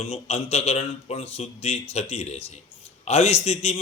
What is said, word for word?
નું અંતકરણ પણ શુદ્ધિ થતી રહે છે. આવી સ્થિતિમાં